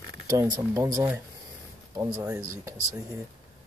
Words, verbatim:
doing some bonsai. Bonsai, as you can see here,